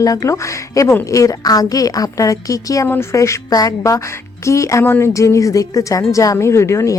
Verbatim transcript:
লাগলো এবং এর আগে আপনারা কি কি এমন ফ্রেশ প্যাক বা কি এমন জিনিস দেখতে চান যা আমি ভিডিও নিয়ে